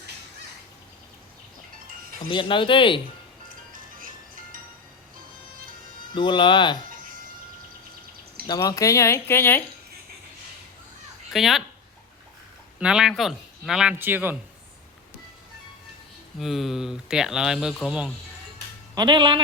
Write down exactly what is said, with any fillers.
มีดnơi thế đùa là đâm vào kế nhảy kế nhảy cái nhát ná lan con ná lan chia con ừ tẹt lời mơ có mong ở đây lan